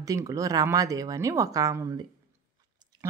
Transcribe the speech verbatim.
దింకులో రమాదేవి అని ఒక ఆమె ఉంది.